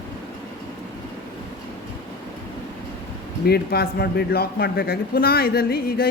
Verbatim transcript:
bead pass ಮಾಡಿ bead lock ಮಾಡಬೇಕಾಗಿ ಪುನಃ ಇದರಲ್ಲಿ ಈಗ